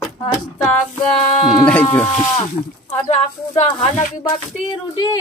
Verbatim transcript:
Astaga. Aduh, aku udah lagi batir, Udi.